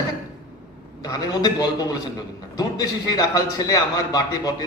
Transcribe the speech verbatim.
গানের মধ্যে গল্প বলেছেন রবীন্দ্রনাথ। দূর দেশে সেই রাখাল ছেলে আমার বাটে বটে